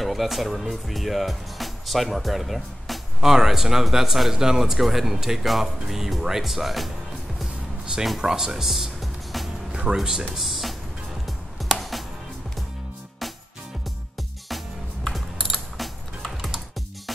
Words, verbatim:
Well, that's how to remove the uh, side marker out of there. Alright, so now that that side is done, let's go ahead and take off the right side. Same process. Process.